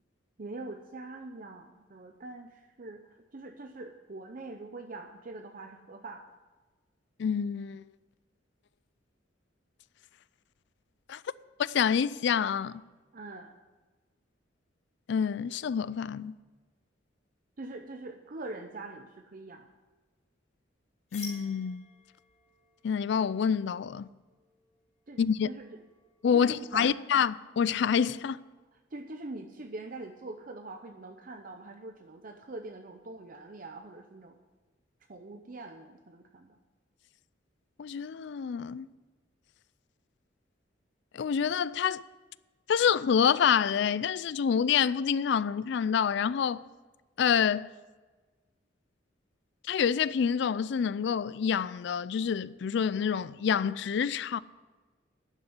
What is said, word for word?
也有家养的，但是就是就是国内如果养这个的话是合法的。嗯，我想一想，嗯，嗯，是合法的。就是就是个人家里是可以养的。嗯，天呐，你把我问到了。就你就是我我去查一就是你下，我查一下。就就是你去别人家里做客的话，会能看到吗？还是说只能在特定的这种动物园里啊，或者是那种宠物店里才能看到？我觉得，我觉得它它是合法的哎，但是宠物店不经常能看到。然后，呃，它有一些品种是能够养的，就是比如说有那种养殖场。